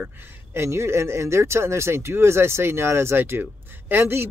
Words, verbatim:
And you and, and they're telling they're saying, do as I say, not as I do. And the